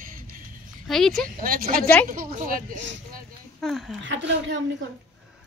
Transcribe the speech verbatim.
হয়ে গেছে আর যাই হাতটা উঠে আমনি করো